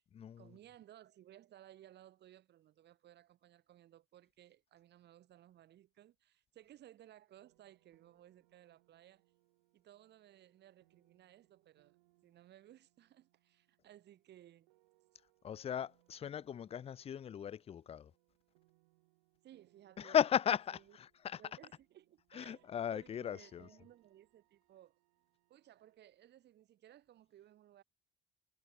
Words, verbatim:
No, comiendo, sí voy a estar ahí al lado tuyo, pero no te voy a poder acompañar comiendo porque a mí no me gustan los mariscos. Sé que soy de la costa y que vivo muy cerca de la playa y todo el mundo me, me recrimina esto, pero si no me gustan. Así que o sea, suena como que has nacido en el lugar equivocado. sí, fíjate que sí, creo que sí. Ay, qué Porque todo el gracioso. mundo me dice tipo, pucha, porque es decir, ni siquiera es como que vivo en un lugar